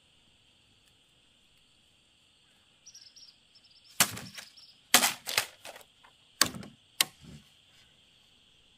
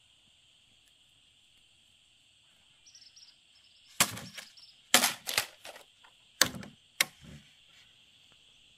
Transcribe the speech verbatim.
(no speech)